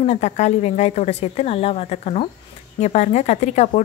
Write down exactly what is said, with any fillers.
நான் தக்காளி வெங்காயத்தோடு சேர்த்து நல்லா வதக்கணும். இங்கே பாருங்கள், கத்திரிக்காய் போட்டு